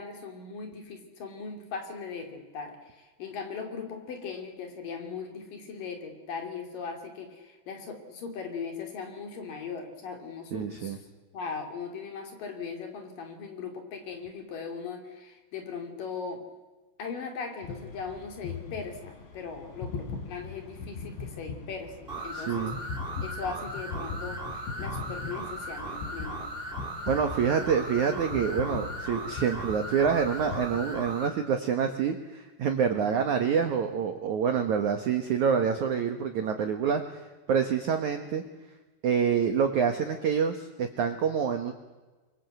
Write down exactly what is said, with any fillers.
son muy difícil, son muy fáciles de detectar. En cambio, los grupos pequeños ya sería muy difícil de detectar y eso hace que la so- supervivencia sea mucho mayor. O sea, uno, su- Sí, sí. o sea, uno tiene más supervivencia cuando estamos en grupos pequeños y puede uno de pronto hay un ataque, entonces ya uno se dispersa, pero los grupos grandes es difícil que se dispersen. Entonces, Sí. eso hace que de pronto la supervivencia sea men- menor. Bueno, fíjate, fíjate que, bueno, si, si en verdad estuvieras en una, en un- en una situación así, en verdad ganarías o, o, o bueno, en verdad sí, sí lograrías sobrevivir porque en la película precisamente eh, lo que hacen es que ellos están como en un